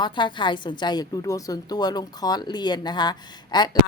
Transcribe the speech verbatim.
ถ้าใครสนใจอยากดูดวงส่วนตัวลงคอร์สเรียนนะคะแอดไล